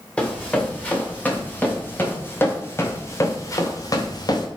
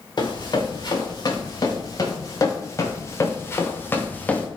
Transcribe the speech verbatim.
(no speech)